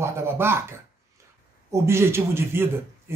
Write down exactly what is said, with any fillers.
da babaca, objetivo de vida.